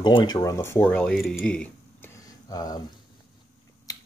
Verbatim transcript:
going to run the four L eighty E. Um,